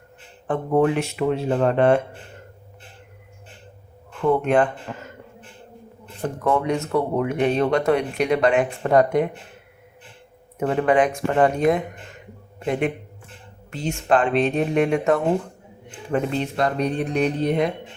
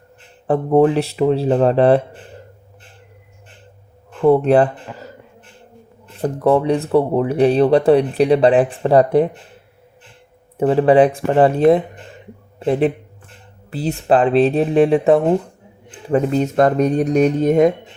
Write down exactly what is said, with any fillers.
अब gold storage लगाना है, हो गया। गॉब्लिन्स को गोल्ड चाहिए होगा तो इनके लिए बैरक्स बनाते हैं। तो मैंने बैरक्स बना लिया है। मैंने बीस बारबेरियन ले लेता हूँ, तो मैंने बीस बारबेरियन ले लिए हैं।